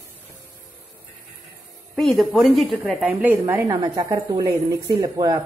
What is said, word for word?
இப்போ இது பொரிஞ்சிட்டு இருக்கிற டைம்ல இது மாதிரி நம்ம சக்கரை தூளை இது மிக்சியில்